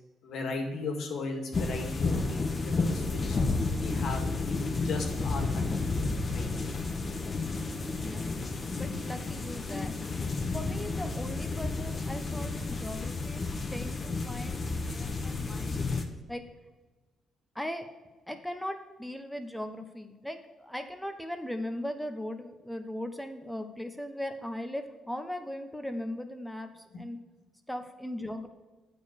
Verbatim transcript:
variety of soils, variety of nutrients which we have in just our country, right? Yes, but lucky you there. For me, the only puzzle I solved in geography is trying to find where my mind is. Like I I cannot deal with geography. Like I cannot even remember the road uh, roads and uh, places where I live. How am I going to remember the maps and stuff in geography?